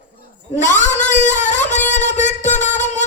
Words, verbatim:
ನಾನು